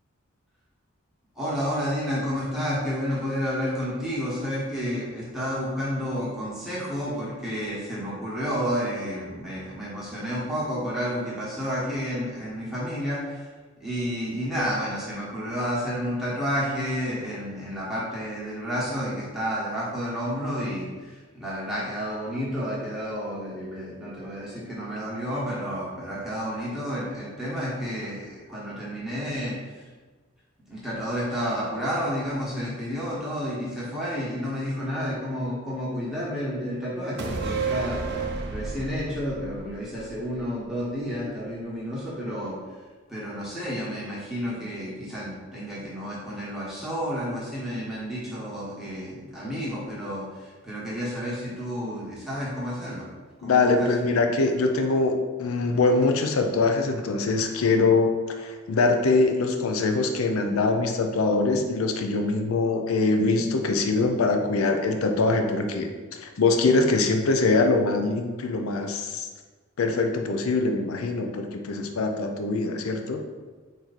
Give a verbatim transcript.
Hola, hola Dina, ¿cómo estás? Qué bueno poder hablar contigo. Sabes que estaba buscando consejo porque se me ocurrió, eh, me, me emocioné un poco por algo que pasó aquí en, en mi familia y, y nada, bueno, se me ocurrió hacer un tatuaje en, en la parte del brazo de que está debajo del hombro y la verdad ha quedado bonito, ha quedado, eh, me- no te voy a decir que no me dolió, pero, pero ha quedado bonito. El, el tema es que cuando terminé el tatuador estaba apurado, digamos, se despidió todo y se fue y no me dijo nada de cómo, cómo cuidar del, del tatuaje, porque está recién hecho, pero lo hice hace uno o dos días, está bien luminoso, pero, pero no sé, yo me imagino que quizás tenga que no exponerlo al sol, algo así me, me han dicho eh, amigos, pero, pero quería saber si tú sabes cómo hacerlo, cómo Dale, pues cuidarlo. mira que yo tengo mm, buen- muchos tatuajes, entonces quiero darte los consejos que me han dado mis tatuadores y los que yo mismo he visto que sirven para cuidar el tatuaje, porque vos quieres que siempre se vea lo más limpio y lo más perfecto posible, me imagino, porque pues es para toda tu vida, ¿cierto?